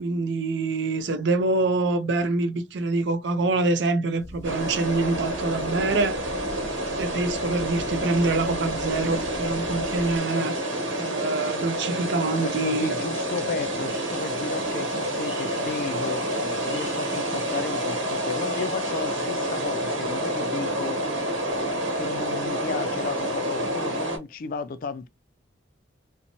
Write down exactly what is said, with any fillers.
Quindi se devo bermi il bicchiere di Coca-Cola, ad esempio, che proprio non c'è nient'altro da bere, preferisco per dirti prendere la Coca Zero, che non contiene eh, dolcificanti. Giusto per, giusto per dire ok, cose che bevo, riesco a sopportare un po'. Quando io faccio la stessa cosa, secondo me che dico che non mi piace la Coca-Cola, non ci vado tanto